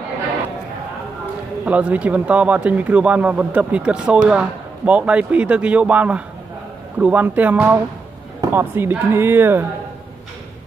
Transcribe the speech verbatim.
เราจะมีจีบต่อบ้านจะมีครูบ้านมาบนเตปีกัดโซ่ว่ะบอกได้ปีเตอร์กิโยบ้านมาครูบ้านเตะเมาออดสีดิกนี่